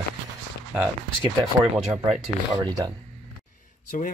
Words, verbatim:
uh, skip that forty mil jump right to already done. So we have